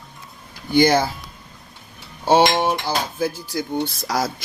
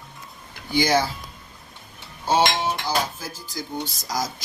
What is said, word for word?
Yeah, all our vegetables are